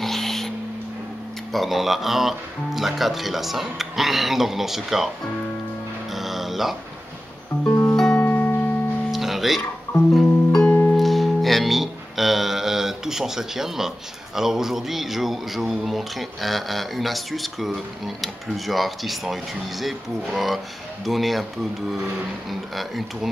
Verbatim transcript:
pardon, la un, la quatre et la cinq. Donc dans ce cas, un La, un Ré et un Mi, euh, euh, tous en septième. Alors aujourd'hui, je, je vais vous montrer un, un, une astuce que plusieurs artistes ont utilisée pour euh, donner un peu de une tournure